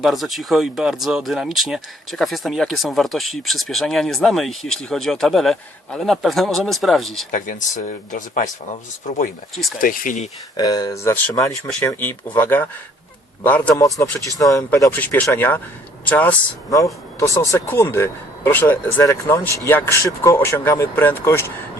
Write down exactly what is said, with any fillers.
bardzo cicho i bardzo dynamicznie. Ciekaw jestem, jakie są wartości przyspieszenia. Nie znamy ich, jeśli chodzi o tabelę, ale na pewno możemy sprawdzić. Tak więc, drodzy Państwo, no spróbujmy. Wciskaj. W tej chwili e, zatrzymaliśmy się i uwaga, bardzo mocno przycisnąłem pedał przyspieszenia. Czas, no to są sekundy. Proszę zerknąć, jak szybko osiągamy prędkość